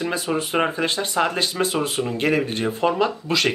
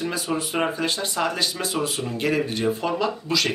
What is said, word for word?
Sadeleştirme sorusudur arkadaşlar. Sadeleştirme sorusunun gelebileceği format bu şekilde.